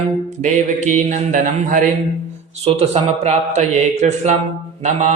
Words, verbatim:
देवकी नंदनं हरिं सुत समप्राप्तये कृष्णं नमा